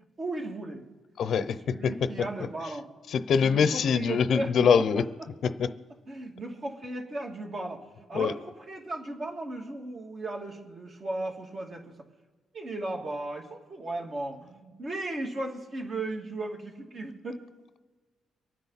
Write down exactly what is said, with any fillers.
où il voulait. Ouais. Il y a le ballon. C'était le Le Messi du- propriétaire, de la rue. le propriétaire du ballon. Alors, le Ouais. propriétaire du ballon, le jour où il y a le, ch- le choix, il faut choisir tout ça, il est là-bas, il s'en fout réellement. Lui, il choisit ce qu'il veut, il joue avec l'équipe qu'il veut.